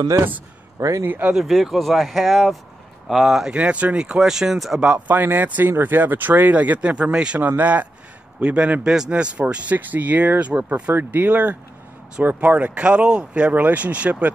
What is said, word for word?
on this or any other vehicles I have. Uh, I can answer any questions about financing, or if you have a trade, I get the information on that. We've been in business for sixty years. We're a preferred dealer, so we're part of Cuddle. If you have a relationship with